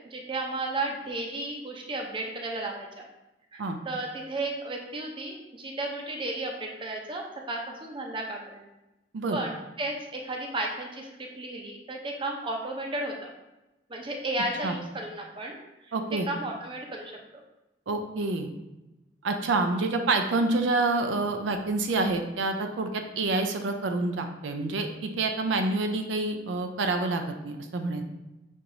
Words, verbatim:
जिथे आम्हाला डेली गोष्टी अपडेट करायला लागायच्या. हां. तर तिथे एक व्यक्ती होती, जी त्या गोष्टी डेली अपडेट करायचं सकाळपासून संध्याकाळपर्यंत. पण बरं. तेच एखादी Pythonची स्क्रिप्ट लिहिली, तर ते काम ऑटोमेटेड होतं. म्हणजे एआयचा अच्छा. यूज करून आपण ते ओके. काम ऑटोमेट करू शकतो. ओके. अच्छा, म्हणजे ज्या Pythonच्या ज्या अ, व्हॅकन्सी आहेत, त्या आता थोडक्यात एआय सगळं करून टाकतंय. म्हणजे तिथे आता मॅन्युअली काही अ, करावं लागत नाही असं म्हणायचं.